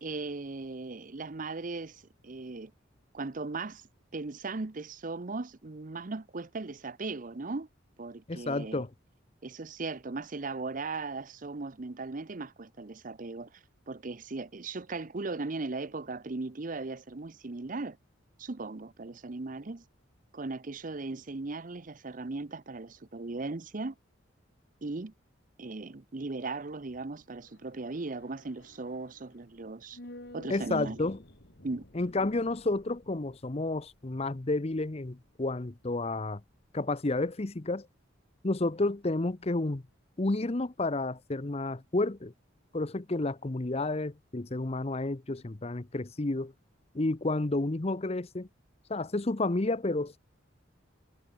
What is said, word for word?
eh, las madres, eh, cuanto más pensantes somos, más nos cuesta el desapego, ¿no? Porque Exacto. eso es cierto, más elaboradas somos mentalmente, más cuesta el desapego. Porque si, yo calculo que también en la época primitiva debía ser muy similar, supongo, que a los animales, con aquello de enseñarles las herramientas para la supervivencia y eh, liberarlos, digamos, para su propia vida, como hacen los osos, los, los otros animales. Exacto. Mm. En cambio, nosotros, como somos más débiles en cuanto a capacidades físicas, nosotros tenemos que un- unirnos para ser más fuertes. Por eso es que las comunidades que el ser humano ha hecho siempre han crecido. Y cuando un hijo crece, o sea, hace su familia, pero